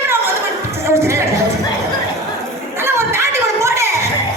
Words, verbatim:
ஒரு பேட்டி ஒரு போடு